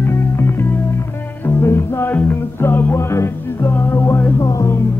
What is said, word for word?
Late night in the subway, she's on her way home.